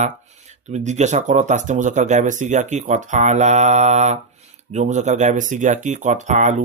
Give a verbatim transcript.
তুমি জিজ্ঞাসা করো তাসনিয়া মুজাক্কার গায়েবে সিগা কি কদ ফাআলা, জমু মুজাক্কার গায়েবে সিগা কি কদ ফাআলু।